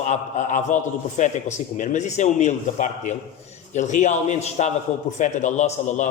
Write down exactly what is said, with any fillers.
à, à volta do profeta e consigo comer, mas isso é humilde da parte dele. Ele realmente estava com o profeta de Allah sallallahu